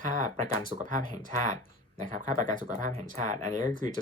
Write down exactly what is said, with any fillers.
ค่าประกันสุขภาพแห่งชาตินะครับค่าประกันสุขภาพแห่งชาติอันนี้ก็คือจะ